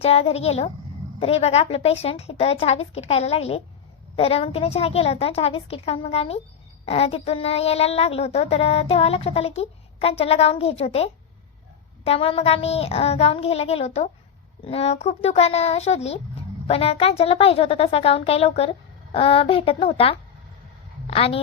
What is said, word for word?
च्या घरी गेलो तर हे बघा आपलं पेशंट इथं चहा बिस्किट खायला लागले. तर मग तिने चहा केला होता. चहा बिस्किट खाऊन मग आम्ही तिथून यायला लागलो होतो. तर तेव्हा लक्षात आलं की कांचनला गाऊन घ्यायचे होते. त्यामुळे मग आम्ही गाऊन घ्यायला गेलो होतो. खूप दुकानं शोधली पण कांचनला पाहिजे होता तसा गाऊन काही लवकर भेटत नव्हता. आणि